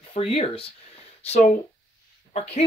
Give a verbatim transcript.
for years. So Arcade